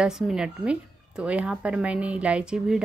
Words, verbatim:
दस मिनट में। तो यहाँ पर मैंने इलायची भी